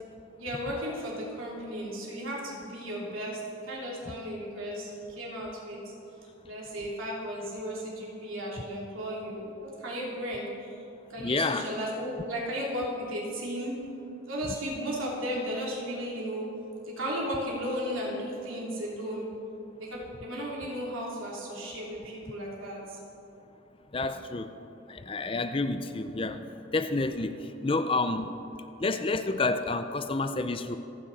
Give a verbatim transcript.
You're working for the company, so you have to be your best. You can't just tell me because you came out with, let's say, five point zero C G P A, I should employ you. What can you bring? Can you Yeah, socialize? Like, can you work with a team? So those people, most of them, they're just really, you know, they can only work alone and do things alone. They, can, they might not really know how to associate with people like that. that's true. I, I I agree with you. Yeah, definitely. No, um, let's let's look at um, customer service role.